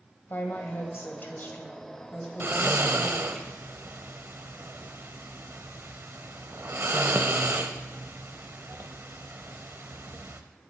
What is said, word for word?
By my head, said Tristram, as provided by my nature.